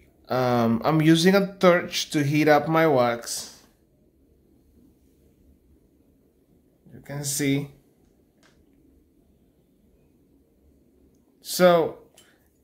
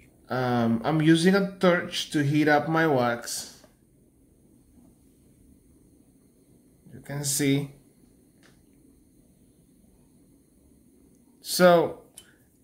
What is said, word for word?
Um, I'm using a torch to heat up my wax. You can see. So